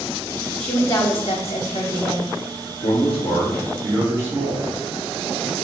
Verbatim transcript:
She went down the steps and turned away. One was large, the other small.